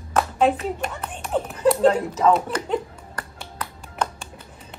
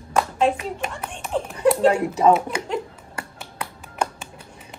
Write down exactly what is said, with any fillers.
Ice cream Kathy. No, you don't.